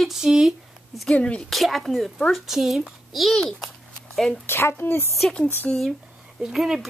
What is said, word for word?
Richie is going to be the captain of the first team. Yay! And captain of the second team is going to be